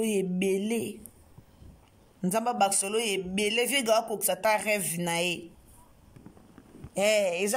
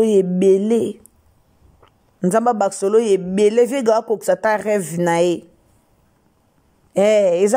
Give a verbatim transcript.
ebele nzamba baksolo ebele vega ko ksata rêve nae eh